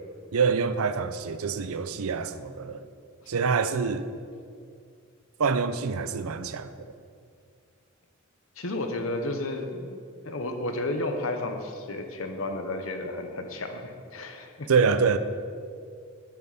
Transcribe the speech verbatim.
也有人用 Python 写就是游戏啊什么的，所以它还是泛用性还是蛮强的。其实我觉得就是我我觉得用 Python 写前端的那些人很很强。对啊，对啊，